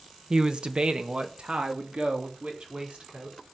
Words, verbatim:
He was debating what tie would go with which waistcoat.